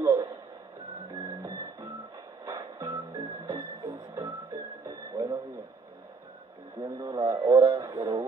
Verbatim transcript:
Buenos días. Siendo la hora